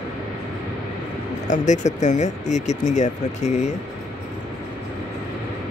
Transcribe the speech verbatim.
अब देख सकते होंगे ये कितनी गैप रखी गई है।